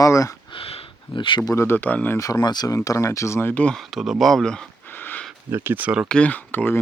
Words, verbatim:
Але якщо буде детальна інформація в інтернеті знайду, то добавлю, які це роки, коли він